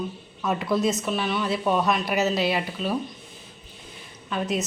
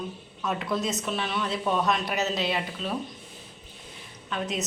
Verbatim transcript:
అటుకులు తీసుకున్నాను, అదే పోహ అంటారు కదండి అటుకులు, అవి తీసుకు